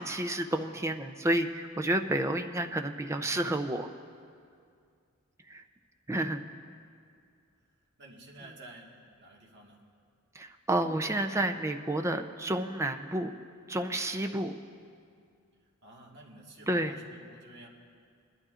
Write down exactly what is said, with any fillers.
期是冬天了，所以我觉得北欧应该可能比较适合我。那你现在在哪个地方呢？哦，我现在在美国的中南部、中西部。啊，那你的气候应该是对。比我这边